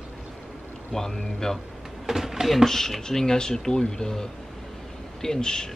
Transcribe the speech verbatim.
완벽电池，这应该是多余的电池。